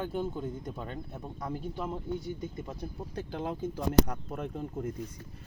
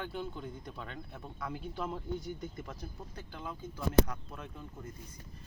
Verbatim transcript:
পরাগায়ন করে দিতে পারেন। এবং আমি কিন্তু আমার এই যে দেখতে পাচ্ছেন প্রত্যেকটা লাউ কিন্তু আমি হাত পরাগায়ন করে দিয়েছি।